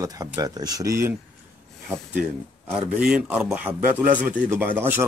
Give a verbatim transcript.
ثلاث حبات، عشرين حبتين، أربعين أربع حبات، ولازم تعيدوا بعد عشرة